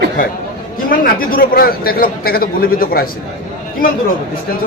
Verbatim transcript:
হয় কিমান ৰাতি দূৰৰ পৰা তেখেতক তেখেতক গুলীবিদ্ধ কৰাইছিল কিমান দূৰ হ'ব ডিষ্টেঞ্চ